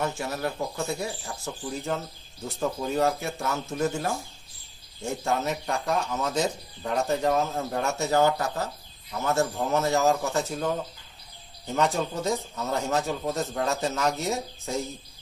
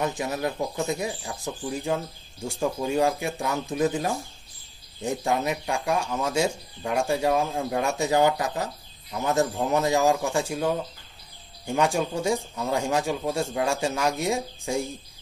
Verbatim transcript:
চ্যানেলের পক্ষ থেকে একশো কুড়ি জন দুস্থ পরিবারকে ত্রাণ তুলে দিলাম। এই ত্রাণের টাকা আমাদের বেড়াতে যাওয়া বেড়াতে যাওয়ার টাকা। আমাদের ভ্রমণে যাওয়ার কথা ছিল হিমাচল প্রদেশ, আমরা হিমাচল প্রদেশ বেড়াতে না গিয়ে সেই